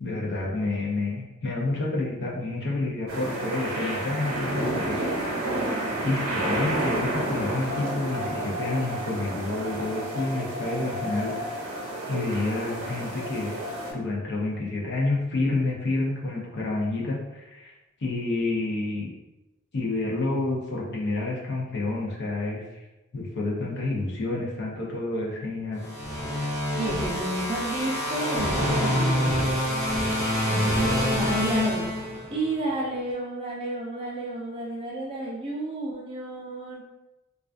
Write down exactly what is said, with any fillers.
De verdad, me, me, me da mucha felicidad, mucha felicidad por, por eso, por mucha gente que lo que es. Y créeme que ese personaje tiene diecisiete años, porque yo, yo estuve en el Estadio Nacional y veía gente que durante los veintisiete años firme, firme con el Bucaramanga y, y verlo por primera vez campeón, o sea, es, después de tantas ilusiones, tanto todo, es genial. Sí, pues es así, y dale, oh, dale, oh, dale, oh, dale, dale, dale, Junior.